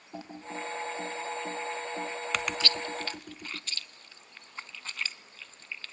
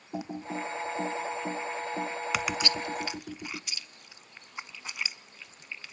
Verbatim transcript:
(no speech)